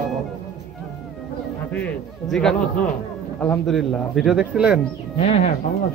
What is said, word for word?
জি কাকু, আলহামদুলিল্লাহ। ভিডিও দেখছিলেন? হ্যাঁ হ্যাঁ ভালো।